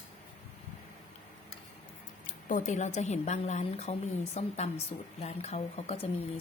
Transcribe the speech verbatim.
ปกติเราจะเห็นบางร้านเขามีส้มตำสูตรร้านเขาเขาก็จะมี